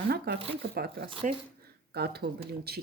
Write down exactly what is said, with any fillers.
Կանակ արդեն կպատրաստել կաթով բլինչի